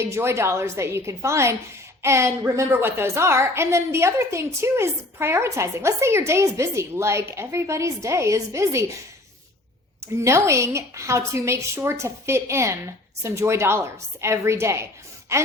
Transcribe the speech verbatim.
joy dollars that you can find, and remember what those are. And then the other thing too is prioritizing. Let's say your day is busy, like everybody's day is busy. Knowing how to make sure to fit in some joy dollars every day.